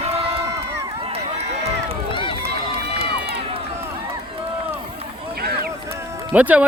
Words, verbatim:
멋져.